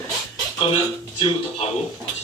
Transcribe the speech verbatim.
그러면 지금부터 바로